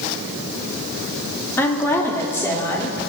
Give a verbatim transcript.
I'm glad of it, said I.